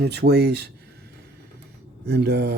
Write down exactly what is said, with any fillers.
its ways, and uh